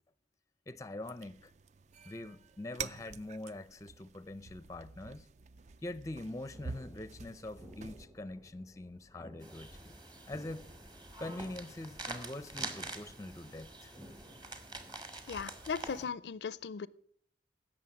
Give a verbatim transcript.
It's ironic. We've never had more access to potential partners, yet the emotional richness of each connection seems harder to achieve, as if convenience is inversely proportional to depth. Yeah, that's such an interesting way.